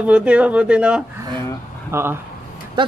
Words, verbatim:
Mabuti, mabuti no? Uh, Oo.